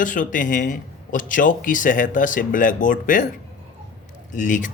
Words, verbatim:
होते हैं और चौक की सहायता से ब्लैक बोर्ड पर लिखते